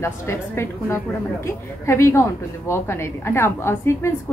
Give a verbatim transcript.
ఆ స్టెప్స్ పెట్టుకున్నా కూడా మనకి హెవీగా ఉంటుంది వాక్ అనేది. అంటే ఆ సీక్వెన్స్